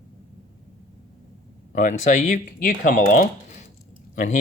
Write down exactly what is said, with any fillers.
Right, and so you you come along, and here